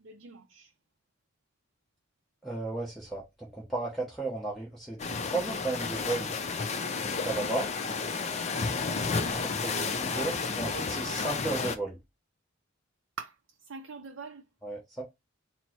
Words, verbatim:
de dimanche. Euh, ouais, c'est ça. Donc on part à quatre heures, on arrive. C'est trois heures quand même de vol jusqu'à là-bas. Et ensuite c'est cinq heures de vol. cinq heures de vol? Ouais, ça